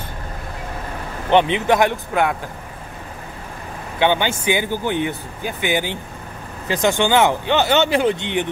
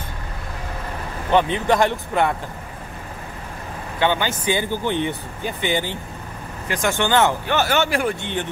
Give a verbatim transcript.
O amigo da Hilux Prata. O cara mais sério que eu conheço. Que é fera, hein? Sensacional. E olha a melodia do